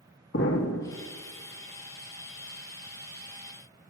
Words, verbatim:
(no speech)